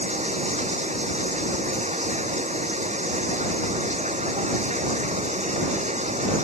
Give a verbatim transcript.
(no speech)